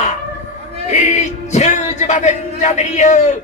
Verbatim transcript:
이 저주받은 자들이여